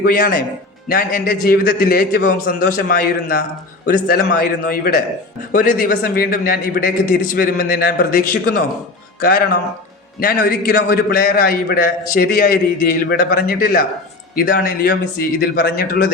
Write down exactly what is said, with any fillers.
ാണ് ഞാൻ എൻ്റെ ജീവിതത്തിൽ ഏറ്റവും സന്തോഷമായിരുന്ന ഒരു സ്ഥലമായിരുന്നു ഇവിടെ. ഒരു ദിവസം വീണ്ടും ഞാൻ ഇവിടേക്ക് തിരിച്ചു വരുമെന്ന് ഞാൻ പ്രതീക്ഷിക്കുന്നു. കാരണം ഞാൻ ഒരിക്കലും ഒരു പ്ലെയറായി ഇവിടെ ശരിയായ രീതിയിൽ ഇവിടെ പറഞ്ഞിട്ടില്ല. ഇതാണ് ലിയോ മെസ്സി ഇതിൽ പറഞ്ഞിട്ടുള്ളത്.